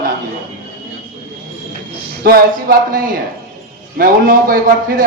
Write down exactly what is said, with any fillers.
तो ऐसी बात नहीं है। मैं उन लोगों को एक बार फिर